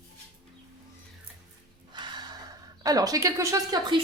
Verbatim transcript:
Alors, j'ai quelque chose qui a pris